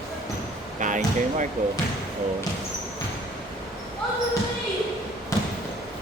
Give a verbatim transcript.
Kain kay Marco. Oh.